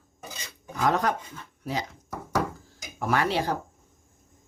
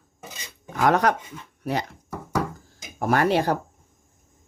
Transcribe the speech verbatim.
เอาแล้วครับเนี่ยประมาณนี้ครับ